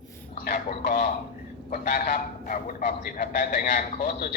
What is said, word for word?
ครับผมก็คนตาครับอาวุธออมสินครับได้แต่งานโค้ชสุ